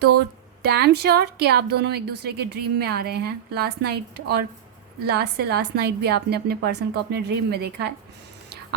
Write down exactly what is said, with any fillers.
तो damn sure कि आप दोनों एक दूसरे के ड्रीम में आ रहे हैं लास्ट नाइट, और लास्ट से लास्ट नाइट भी आपने अपने पर्सन को अपने ड्रीम में देखा है।